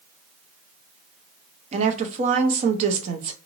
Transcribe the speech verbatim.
And after flying some distance,